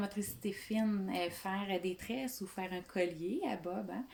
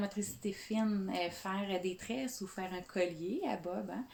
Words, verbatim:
Motricité fine, euh, faire des tresses ou faire un collier à bob, hein?